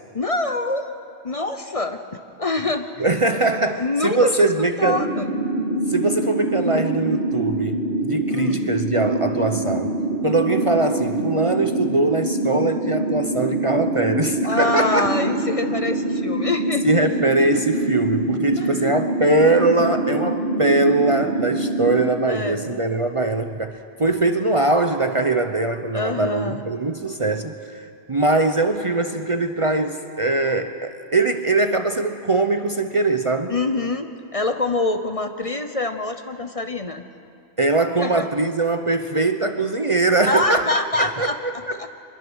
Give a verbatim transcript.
Não, nossa. se, você ver can... se você for ver canais no YouTube de críticas de atuação, quando alguém fala assim, fulano estudou na escola de atuação de Carla Perez. Ah, se refere a esse filme. Se refere a esse filme, porque tipo assim, é uma pérola, é uma pérola da história da Bahia, é. Cinderela Baiana. Foi feito no auge da carreira dela, quando ela estava fazendo muito sucesso. Mas é um filme assim que ele traz... É, ele, ele acaba sendo cômico sem querer, sabe? Uhum. Ela como, como atriz é uma ótima dançarina. Ela como atriz é uma perfeita cozinheira.